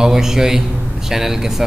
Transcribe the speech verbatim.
अवश्य चैनल के